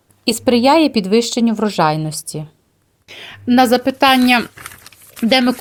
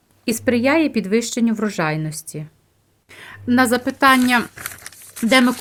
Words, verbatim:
і сприяє підвищенню врожайності. На запитання, де ми